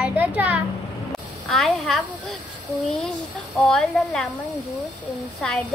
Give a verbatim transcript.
the jar. I have squeezed all the lemon juice inside